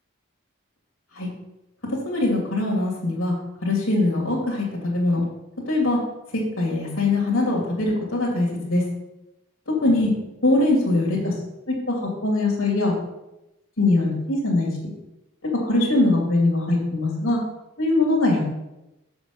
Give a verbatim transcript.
はい。カタツムリが殻を直すには、カルシウムが多く入った食べ物、例えば石灰や野菜の葉などを食べることが大切です。特にほうれん草やレタスといった葉っぱの野菜や土にある小さな石、例えばカルシウムがこれには入っていますが、そういうものがや